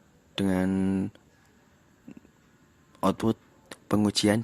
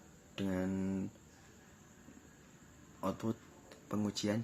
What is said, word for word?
dengan output pengujian